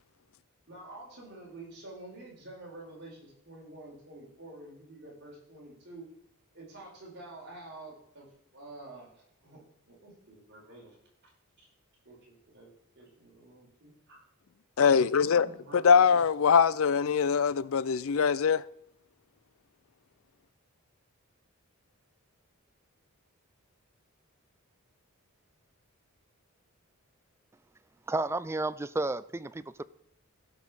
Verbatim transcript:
Now, ultimately, so when we examine Revelations twenty-one and twenty-four, and you read at verse twenty-two, it talks about how the, uh, let's get verbatim scripture for that. Hey, is that Padar or Wahaza or any of the other brothers? You guys there? Con, I'm here. I'm just uh pinging people to